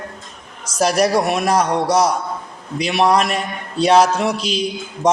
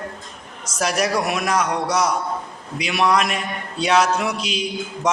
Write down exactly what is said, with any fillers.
सजग होना होगा। विमान यात्रियों की